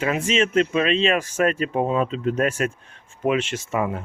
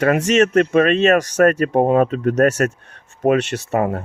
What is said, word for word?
транзити, переїзд, все, типу, вона тобі десять в Польщі стане.